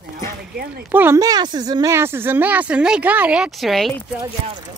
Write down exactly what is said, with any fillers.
Now, and again, they well, a mass is a mass is a mass, and they got X-ray. They dug out of it.